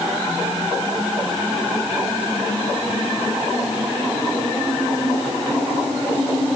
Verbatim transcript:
(no speech)